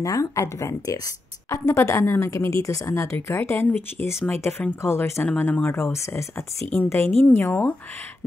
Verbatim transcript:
ng Adventist. At napadaan na naman kami dito sa another garden, which is may different colors na naman ng mga roses. At si Inday ninyo